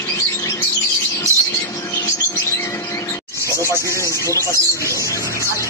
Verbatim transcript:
বড় পাখি বড় পাখি